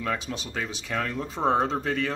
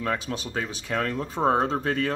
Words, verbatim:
Max Muscle Davis County. Look for our other videos.